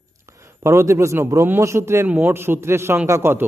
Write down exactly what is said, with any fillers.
পরবর্তী প্রশ্ন, ব্রহ্মসূত্রের মোট সূত্রের সংখ্যা কত?